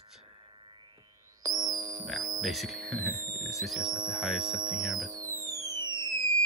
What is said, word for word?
yeah, basically. This is just at the highest setting here, but